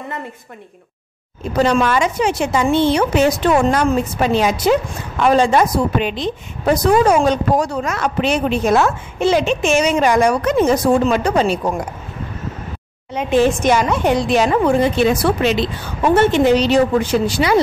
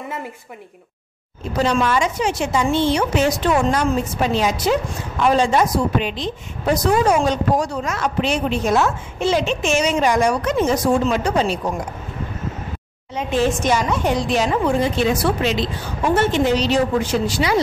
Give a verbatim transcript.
ஒன்றா மிக்ஸ் பண்ணிக்கணும். இப்போ நம்ம அரைச்சி வச்ச தண்ணியும் பேஸ்ட்டும் ஒன்றா மிக்ஸ் பண்ணியாச்சு. அவ்வளோதான், சூப் ரெடி. இப்போ சூடு உங்களுக்கு போதும்னா அப்படியே குடிக்கலாம், இல்லாட்டி தேவைங்கிற அளவுக்கு நீங்கள் சூடு மட்டும் பண்ணிக்கோங்க. நல்லா டேஸ்டியான ஹெல்த்தியான முருங்கைக்கீரை சூப் ரெடி. உங்களுக்கு இந்த வீடியோ பிடிச்சிருந்துச்சுன்னா